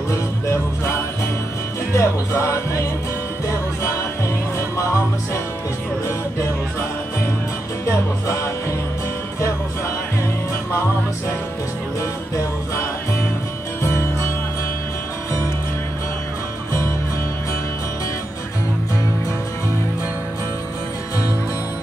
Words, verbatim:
The devil's right hand, the devil's right hand, the devil's right hand. And Mama sent the pistol to the devil's right hand, the devil's right hand, the devil's right hand. And Mama sent the pistol to the devil's right hand.